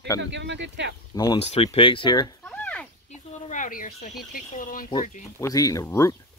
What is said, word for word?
There you go, give him a good tap. Nolan's three pigs here. Come on. He's a little rowdier, so he takes a little encouraging. What, what's he eating? A root?